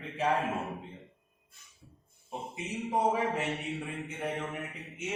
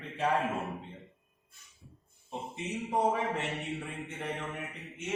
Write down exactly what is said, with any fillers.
क्या है lone pair. तो तीन तो हो गए बेंजीन रिंग की रेजोनेटिंग